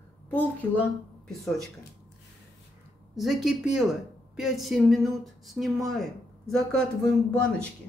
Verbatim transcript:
полкило песочка. Закипело, пять-семь минут, снимаем, закатываем в баночки.